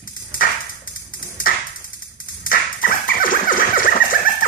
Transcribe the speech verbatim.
(no speech)